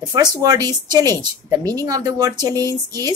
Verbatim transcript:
The first word is challenge. The meaning of the word challenge is